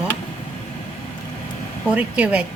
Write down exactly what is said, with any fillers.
பொரிக்க வைக்க